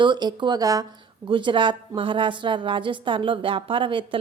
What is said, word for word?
ఎక్కువగా గుజరాత్, మహారాష్ట్ర, రాజస్థాన్లో వ్యాపారవేత్తలు